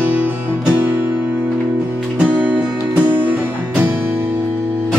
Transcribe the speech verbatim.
(no speech)